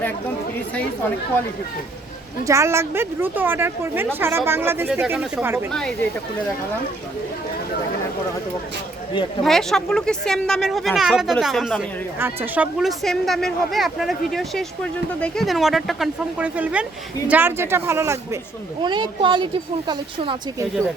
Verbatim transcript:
একদম free size, অনেক quality full. যার লাগবে দ্রুত অর্ডার করবেন, সারা বাংলাদেশ থেকে নিতে পারবেন। এই যে এটা খুলে দেখালাম, দেখেন এরপর হয়তো দুই একটা ভাই সবগুলো কি সেম দামের হবে না আলাদা দাম আছে? আচ্ছা, সবগুলো সেম দামের হবে। আপনারা ভিডিও শেষ পর্যন্ত দেখে দেন অর্ডারটা কনফার্ম করে ফেলবেন, যার যেটা ভালো লাগবে। অনেক কোয়ালিটি ফুল কালেকশন আছে কিন্তু।